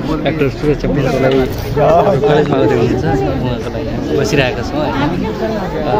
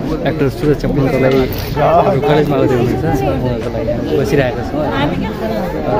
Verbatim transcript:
Actor सुरज चप्पलको लागि ढोकाले मागेर हुनुहुन्छ उहाँको लागि बसिरहेका छौँ हैन।